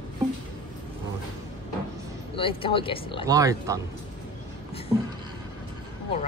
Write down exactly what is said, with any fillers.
No etkä oikeesti laittaa. Laitan.